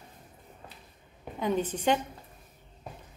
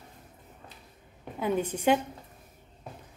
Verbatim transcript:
and this is it.